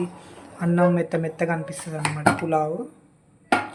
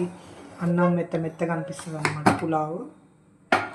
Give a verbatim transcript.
అన్నం మెత్త మెత్తగా అనిపిస్తుంది అన్నమాట పులావు.